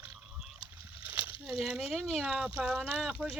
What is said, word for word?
هذه ميريني فانا خوش